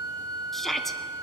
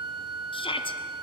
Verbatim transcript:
Shit!